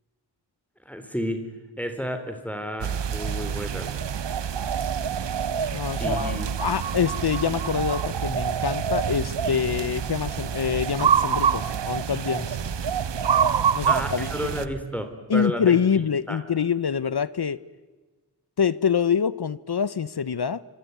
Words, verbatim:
Ah, sí, esa está muy, muy buena. Ah, o sea, Y ah, este, ya me acordé de otra que me encanta, este, Gemas, eh, Diamantes en Bruto, Uncut Gems. No sé si la ah, esa viste. no la he visto, pero la tengo Increíble, lista. increíble, de verdad que te, te lo digo con toda sinceridad.